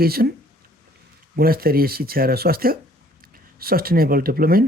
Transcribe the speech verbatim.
education, गुणस्तरीय शिक्षा र स्वास्थ्य, सस्टेनेबल डेभलपमेन्ट,